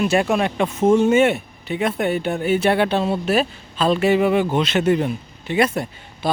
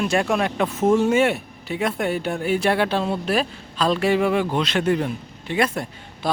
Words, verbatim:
যে কোনো একটা ফুল নিয়ে, ঠিক আছে, এটার এই জায়গাটার মধ্যে হালকা এইভাবে ঘষে দিবেন, ঠিক আছে। তো